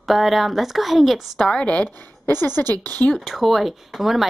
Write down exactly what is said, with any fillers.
But um, let's go ahead and get started. This is such a cute toy, and one of my